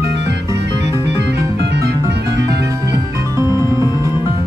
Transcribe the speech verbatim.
(no speech)